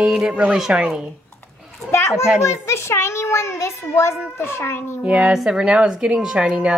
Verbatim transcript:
made it really shiny. That the one pennies. was the shiny one. This wasn't the shiny one. Yeah, except for now it's getting shiny now.